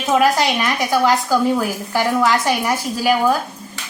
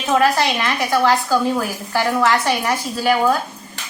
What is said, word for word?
थोडासा आहे ना त्याचा वास कमी होईल, कारण वास आहे ना शिजल्यावर